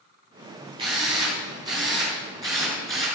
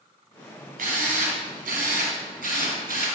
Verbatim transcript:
(no speech)